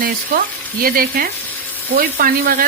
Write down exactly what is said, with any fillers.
इसको ये देखें कोई पानी वगैरह